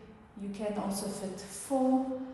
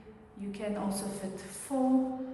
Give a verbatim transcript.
You can also fit four